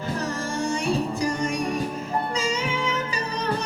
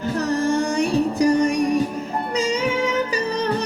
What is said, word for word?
หายใจ